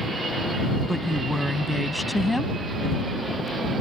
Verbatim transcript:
But you were engaged to him?